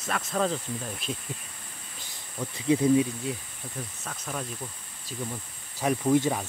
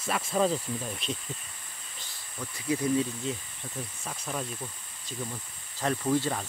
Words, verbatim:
싹 사라졌습니다. 여기 어떻게 된 일인지 하여튼 싹 사라지고 지금은 잘 보이질 않습니다.